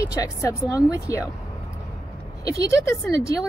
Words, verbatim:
paycheck stubs along with you. If you did this in a dealer